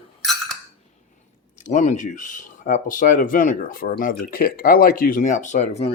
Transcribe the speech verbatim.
lemon juice, apple cider vinegar for another kick. I like using the apple cider vinegar